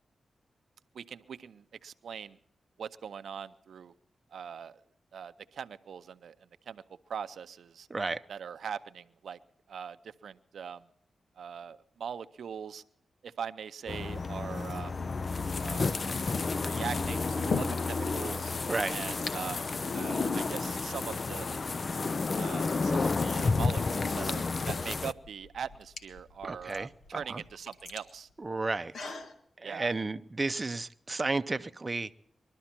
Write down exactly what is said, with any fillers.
we can we can explain what's going on through uh, uh, the chemicals and the and the chemical processes right. that are happening, like uh, different um, uh, molecules, if I may say, are um, uh, reacting to other chemicals. Right. And uh, uh, I guess some of the, uh, some of the molecules that, that make up the atmosphere are okay. uh, turning uh-huh. into something else. Right. Yeah. And this is scientifically